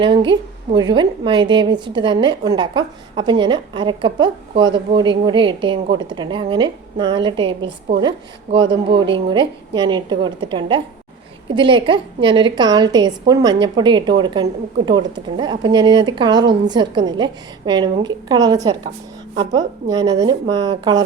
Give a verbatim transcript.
വേണമെങ്കിൽ മുഴുവൻ മൈദ വെച്ചിട്ട് തന്നെ ഉണ്ടാക്കാം. അപ്പം ഞാൻ അരക്കപ്പ് ഗോതമ്പ് പൊടിയും കൂടെ ഇട്ട് ഞാൻ കൊടുത്തിട്ടുണ്ട്. അങ്ങനെ നാല് ടേബിൾ സ്പൂണ് ഗോതമ്പ് പൊടിയും കൂടെ ഞാൻ ഇട്ട് കൊടുത്തിട്ടുണ്ട്. ഇതിലേക്ക് ഞാനൊരു കാൽ ടീസ്പൂൺ മഞ്ഞൾപ്പൊടി ഇട്ട് കൊടുക്കാൻ ഇട്ട് കൊടുത്തിട്ടുണ്ട്. അപ്പം ഞാൻ ഇതിനകത്ത് കളറൊന്നും ചേർക്കുന്നില്ലേ, വേണമെങ്കിൽ കളർ ചേർക്കാം. അപ്പോൾ ഞാനതിന് കളർ